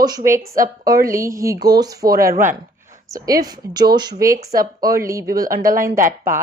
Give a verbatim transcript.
Josh wakes up early, he goes for a run. So if Josh wakes up early, we will underline that part.